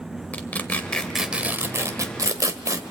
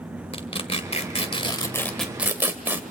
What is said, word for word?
(no speech)